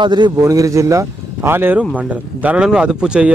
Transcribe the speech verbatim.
భువనగిరి జిల్లా ఆలేరు మండలం ధరలను అదుపు చేయ